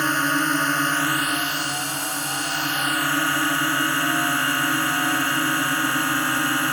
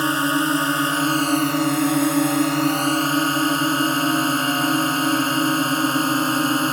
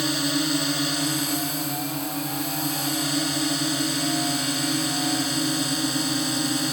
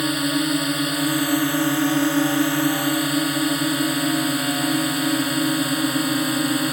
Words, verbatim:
(no speech)